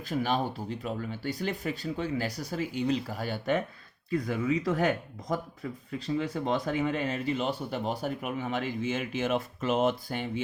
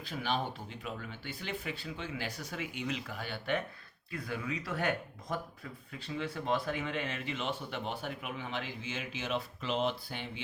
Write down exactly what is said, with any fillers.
Friction ना हो तो भी प्रॉब्लम है। तो इसलिए फ्रिक्शन को एक नेसेसरी इविल कहा जाता है कि ज़रूरी तो है, बहुत फ्रिक्शन की वजह से बहुत सारी हमारे एनर्जी लॉस होता है, बहुत सारी प्रॉब्लम हमारी वियर टियर ऑफ क्लॉथ्स हैं,